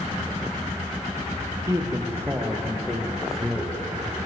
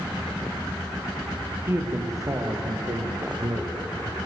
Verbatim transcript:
He has been far from satisfied.